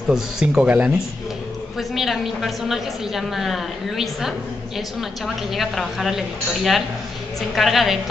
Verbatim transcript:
estos cinco galanes? Pues mira, mi personaje se llama Luisa, es una chava que llega a trabajar a la editorial, se encarga de